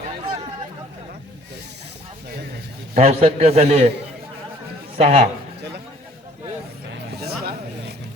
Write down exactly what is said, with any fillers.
धावसंख्या झाली सहा.